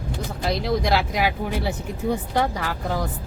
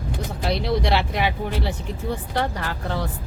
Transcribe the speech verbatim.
तर सकाळी नाही, उद्या रात्री आठ वाजेल. अशी किती वाजता? दहा अकरा वाजता.